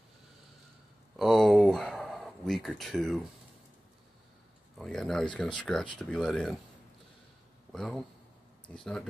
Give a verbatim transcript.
oh, week or two. Oh yeah, now he's going to scratch to be let in. Well, he's not